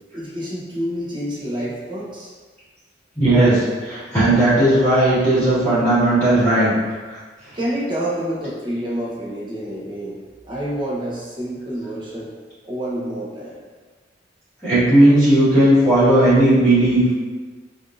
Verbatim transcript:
education truly changes life paths? Yes, and that is why it is a fundamental right. Can we talk about the freedom of religion again? I want a simple version one more time. It means you can follow any belief